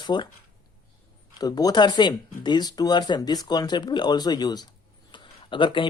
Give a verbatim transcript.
four. तो both are same, these two are same, this concept will also use. अगर कहीं